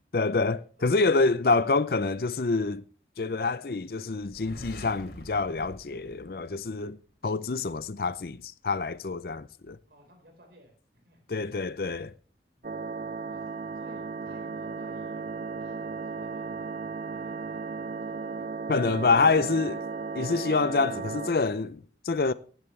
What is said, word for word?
对对，可是有的老公可能就是觉得他自己就是经济上比较了解，有没有？就是投资什么是他自己他来做这样子。哦，他比较专业。对对对，他是他也他也没有怀疑，他是希望就是那边赚那边可能吧，他也是也是希望这样子。可是这个人这个